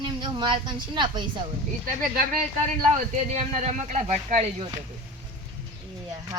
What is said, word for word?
એમ જો માર કન શીના પૈસા હોય ઈ તમે ગમે કરીને લાવો તે દી એમના રમકડા ભટકાળી જોતો તો એ હા